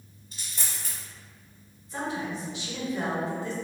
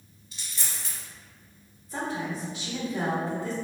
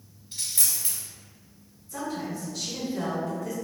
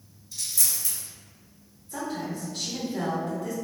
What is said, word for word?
Sometimes she had felt that this